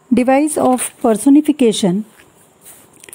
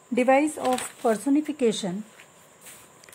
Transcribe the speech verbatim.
Device of personification.